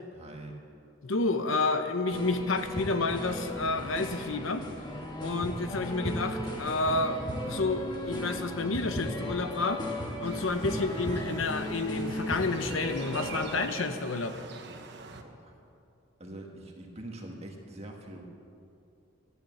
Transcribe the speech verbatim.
Du, äh, mich, mich packt wieder mal das äh, Reisefieber. Und jetzt habe ich mir gedacht, äh, so, ich weiß, was bei mir der schönste Urlaub war. Und so ein bisschen in, in, in, in vergangenen Schwelgen. Was war dein schönster Urlaub? Also ich, ich bin schon echt sehr viel